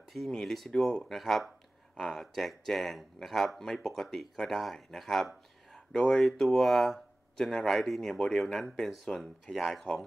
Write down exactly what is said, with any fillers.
ที่มี residual นะครับแจกแจงนะครับไม่ปกติก็ได้นะครับโดยตัว generalized linear model นั้นเป็นส่วนขยายของ